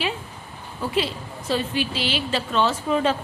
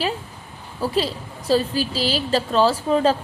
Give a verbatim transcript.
Okay, so if we take the cross product